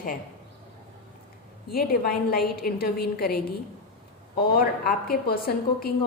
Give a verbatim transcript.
है, ये divine light intervene करेगी और आपके पर्सन को किंग